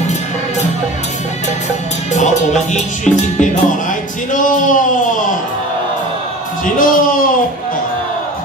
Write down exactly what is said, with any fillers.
好，我们依序进点哦，来起喽，起喽。